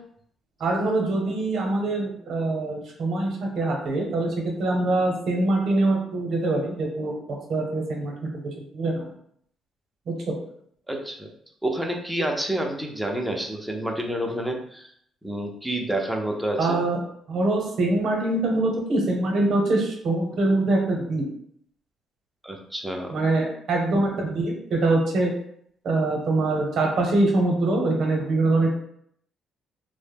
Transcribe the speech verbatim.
আর ধরো যদি আমাদের আহ, সময় থাকে হাতে, তাহলে সেক্ষেত্রে আমরা সেন্ট মার্টিনেও একটু যেতে পারি, যেহেতু কক্সবাজার থেকে সেন্ট মার্টিন খুব বেশি দূরে না, বুঝছো? আচ্ছা, ওখানে কি আছে আমি ঠিক জানি না, সে- সেন্ট মার্টিনের ওখানে উম, কি দেখার মতো আছে? আহ ধরো সেন্ট মার্টিনটা মূলত কি, সেন্ট মার্টিনটা হচ্ছে সমুদ্রের মধ্যে একটা দ্বীপ। আচ্ছা। মানে একদম একটা দ্বীপ, যেটা হচ্ছে আহ, তোমার চারপাশেই সমুদ্র, ওইখানে বিভিন্ন ধরনের